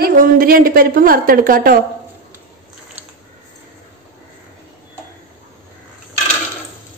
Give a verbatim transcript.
മുന്തിരി അണ്ടിപ്പരിപ്പും വറുത്തെടുക്കാം കേട്ടോ.